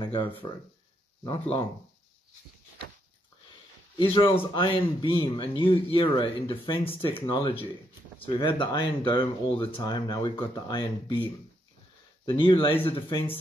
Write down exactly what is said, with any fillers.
I go for it. Not long. Israel's Iron Beam, a new era in defense technology. So we've had the Iron Dome all the time. Now we've got the Iron Beam. The new laser defense